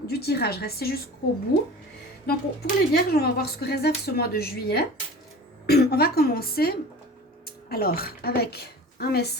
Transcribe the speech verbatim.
du tirage. Restez jusqu'au bout. Donc, pour les vierges, on va voir ce que réserve ce mois de juillet. On va commencer, alors, avec un message.